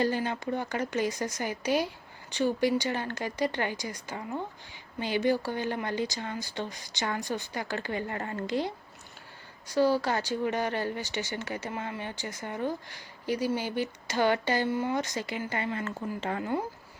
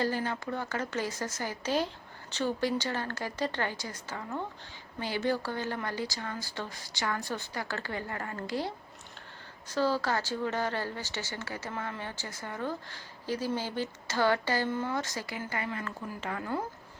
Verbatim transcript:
వెళ్ళినప్పుడు అక్కడ ప్లేసెస్ అయితే చూపించడానికైతే ట్రై చేస్తాను. మేబీ ఒకవేళ మళ్ళీ ఛాన్స్ ఛాన్స్ వస్తే అక్కడికి వెళ్ళడానికి. సో కాచిగూడ రైల్వే స్టేషన్కి అయితే మా అమ్మ వచ్చేసారు. ఇది maybe third time are second time అనుకుంటాను